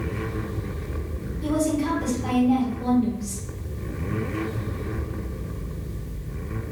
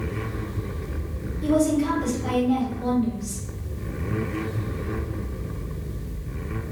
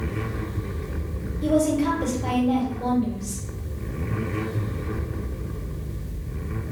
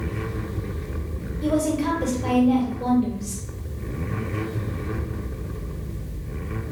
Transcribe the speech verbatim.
He was encompassed by a net of wonders.